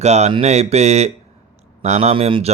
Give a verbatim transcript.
ka annay pe nana mem